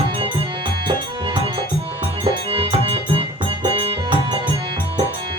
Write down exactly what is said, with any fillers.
(no speech)